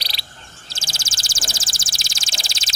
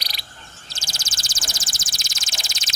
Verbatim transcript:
(no speech)